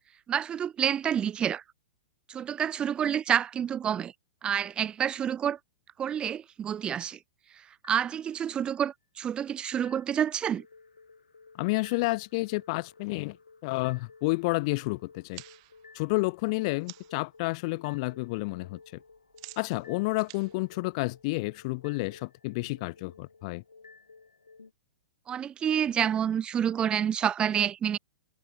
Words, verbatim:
বা শুধু প্ল্যানটা লিখে রাখা। ছোট কাজ শুরু করলে চাপ কিন্তু কমে। আর একবার শুরু কর করলে গতি আসে। আজই কিছু ছোট কর ছোট কিছু শুরু করতে চাচ্ছেন? আমি আসলে আজকে এই যে পাঁচ মিনিট আ বই পড়া দিয়ে শুরু করতে চাই। ছোট লক্ষ্য নিলে চাপটা আসলে কম লাগবে বলে মনে হচ্ছে। আচ্ছা, অন্যরা কোন, কোন ছোট কাজ দিয়ে শুরু করলে সবথেকে বেশি কার্যকর হয়? অনেকে যেমন শুরু করেন সকালে এক মিনিট